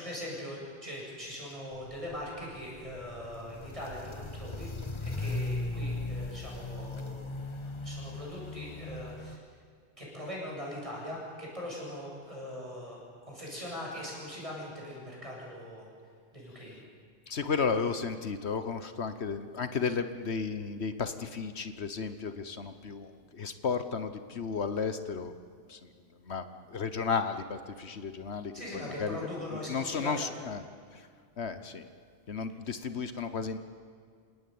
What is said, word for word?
Per esempio cioè, ci sono delle marche che uh, in Italia non trovi e che qui eh, diciamo, sono prodotti uh, che provengono dall'Italia, che però sono uh, confezionati esclusivamente per il mercato dell'U K. Sì, quello l'avevo sentito, avevo conosciuto anche, anche delle, dei, dei pastifici, per esempio, che sono più, esportano di più all'estero, ma regionali, pastifici regionali, che, sì, poi magari non, non so, non so, eh, eh, sì, che non distribuiscono quasi